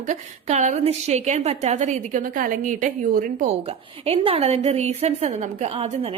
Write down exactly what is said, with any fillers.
നമുക്ക് കളർ നിശ്ചയിക്കാൻ പറ്റാത്ത രീതിക്കൊന്ന് കലങ്ങിയിട്ട് യൂറിൻ പോവുക. എന്താണ് അതിന്റെ റീസൺസ് എന്ന് നമുക്ക് ആദ്യം തന്നെ